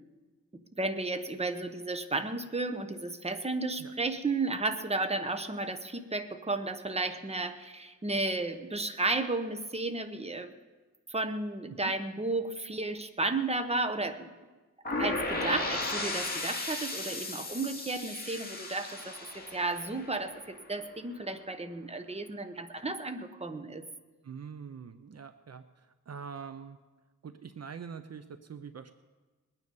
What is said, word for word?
Wenn wir jetzt über so diese Spannungsbögen und dieses Fesselnde Ja. sprechen, hast du da dann auch schon mal das Feedback bekommen, dass vielleicht 'ne 'ne Beschreibung, 'ne Szene wie, äh, von Mhm. deinem Buch viel spannender war oder als gedacht, als du dir das gedacht hattest oder eben auch umgekehrt 'ne Szene, wo du dachtest: „Das ist jetzt ja super, das ist jetzt das Ding“, vielleicht bei den, äh, Lesenden ganz anders angekommen ist? Hm, ja, ja. Ähm, gut, ich neige natürlich dazu, wie bei